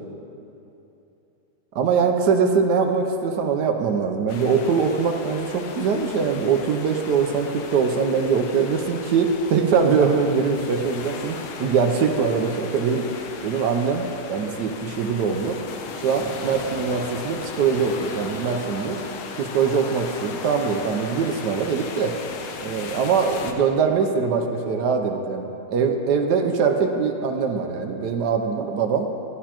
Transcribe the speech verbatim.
Ama yani kısacası ne yapmak istiyorsan onu yapman lazım. Bence okul okumak bence çok güzel bir şey. Yani otuz beşte olsan, kırkta olsan bence okuyabilirsin ki tekrar bir örnek verip şaşıracaksın. Bu gerçek var. Benim, benim annem, kendisi yetmiş yedi doğumlu. Şu an Mersin Üniversitesi'nde psikoloji okuyor. Yani Mersin'de psikoloji okumak istiyorum. Tamam dedi. Yani bir sınava dedik de. Ee, ama göndermeyi istedi başka şehre. Ha dedik yani. Ev, evde üç erkek bir annem var yani. Benim abim var, babam.